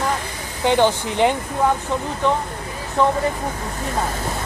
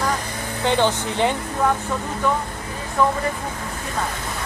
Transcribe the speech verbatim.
Pero silencio absoluto sobre Fukushima.